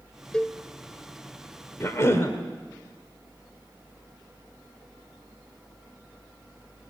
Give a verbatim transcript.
(no speech)